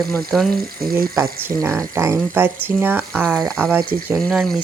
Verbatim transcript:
মতন এই পাচ্ছি না, টাইম পাচ্ছি না, আর আওয়াজের জন্য আর